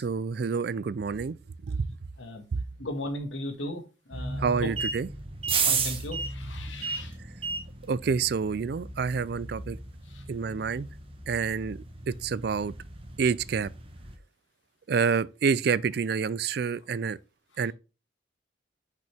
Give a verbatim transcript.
So, hello and good morning. Uh, Good morning to you too. Uh, How are you hope today? fine, thank you. Okay, so you know, I have one topic in my mind, and it's about age gap. Uh, age gap between a youngster and a and